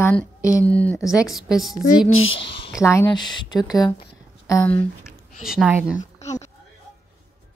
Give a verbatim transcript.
dann in sechs bis sieben kleine Stücke ähm, schneiden.